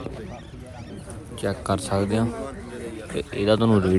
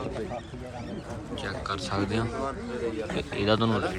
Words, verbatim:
check ਕਰ ਸਕਦੇ ਹੋ ਤੇ ਇਹਦਾ ਤੁਹਾਨੂੰ